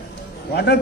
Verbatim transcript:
water